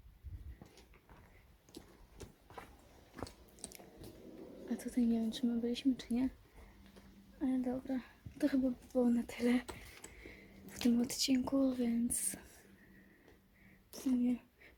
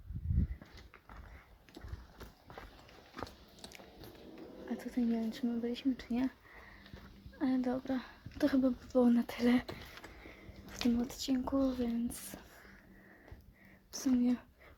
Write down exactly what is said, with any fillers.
A tutaj nie wiem, czy my byliśmy, czy nie. Ale dobra, to chyba by było na tyle w tym odcinku, więc w sumie